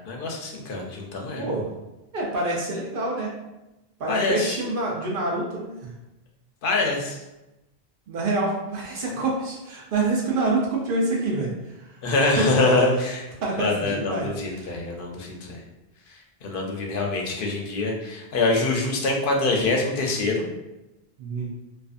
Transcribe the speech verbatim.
Um negócio assim, cara, juntando ela. Pô, é, parece ser legal, né? Parece bem Parece, estilo na- de Naruto. parece. Na real, parece a cópia. Parece que o Naruto copiou isso aqui, velho. Mas Parece é, não demais. duvido, velho. Eu não duvido, velho. Eu não duvido realmente que hoje em dia. Aí, ó, Jujutsu tá em quadragésimo terceiro.